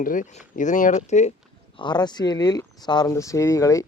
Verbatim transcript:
என்று இதனையடுத்து அரசியலில் சார்ந்த செய்திகளை